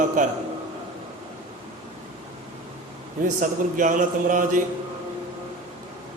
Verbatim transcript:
ਕਰ। ਜਿਵੇਂ ਸਤਿਗੁਰੂ ਗਿਆਨਤ ਮਹਾਰਾਜ ਜੀ